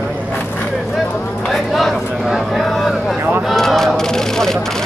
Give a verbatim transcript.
有啊，我哋個